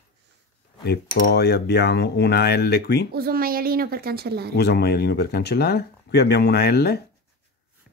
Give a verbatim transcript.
E poi abbiamo una L qui. Uso un maialino per cancellare. Usa un maialino per cancellare. Qui abbiamo una L.